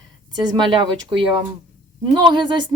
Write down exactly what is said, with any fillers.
Це з малявочкою я вам ноги заснімаю.